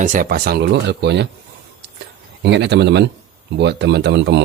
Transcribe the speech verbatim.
Saya pasang dulu elko-nya. Ingat ya teman-teman, buat teman-teman pemula